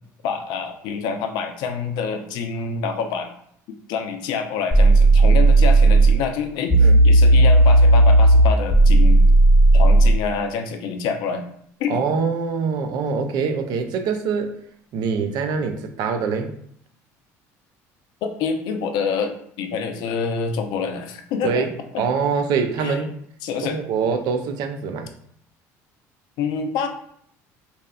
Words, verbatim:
把啊，比如讲他买这样的金，然后把让你嫁过来这样子，同样的价钱的金，那就诶嗯，也是一样八千八百八十八的金黄金啊，这样子给你嫁过来。哦哦，OK OK，这个是你在那里知道的嘞？哦，因因为我的女朋友是中国人啊，对，哦，所以他们是不是？中国都是这样子嘛？嗯，大